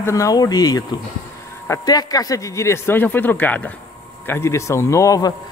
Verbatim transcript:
Na orelha, turma. Até a caixa de direção já foi trocada. Caixa de direção nova,